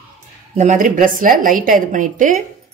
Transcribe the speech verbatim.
இந்த மாதிரி பிரஷ்ல லைட்டா இது பண்ணிட்டு